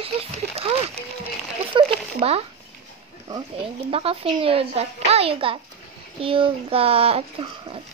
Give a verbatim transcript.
Ika. Na-forget ba? Okay, di ba ka finger got? Oh, you got. You got.